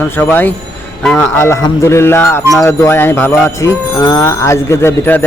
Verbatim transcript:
সবাই আলহামদুলিল্লাহ আপনাদের দোয়ায় আমি ভালো আছি। আজকে যে ভিডিওটা